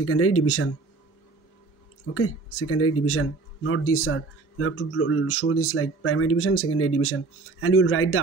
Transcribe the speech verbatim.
secondary division. Okay, secondary division, not these are. You have to show this like primary division, secondary division, and you will write the